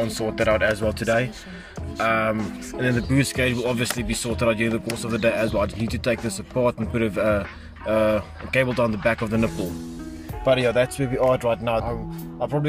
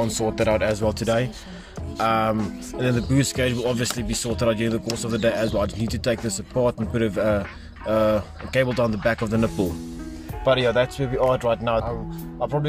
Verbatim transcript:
sorted out as well today. Um, and then the boost gauge will obviously be sorted out during the course of the day as well. I just need to take this apart and put a, uh, uh, a cable down the back of the nipple. But yeah, that's where we are right now. I'll, I'll probably